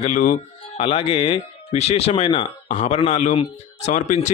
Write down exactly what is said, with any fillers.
నగలు అలాగే విశేషమైన ఆభరణాలు సమర్పించి